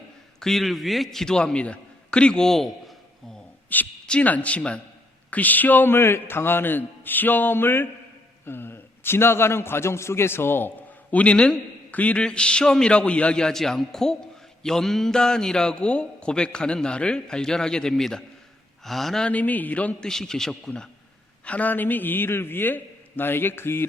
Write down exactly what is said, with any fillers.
그 일을 위해 기도합니다. 그리고 어, 쉽진 않지만 그 시험을 당하는 시험을 어, 지나가는 과정 속에서 우리는 그 일을 시험이라고 이야기하지 않고 연단이라고 고백하는 나를 발견하게 됩니다. 하나님이 이런 뜻이 계셨구나. 하나님이 이 일을 위해 나에게 그 일을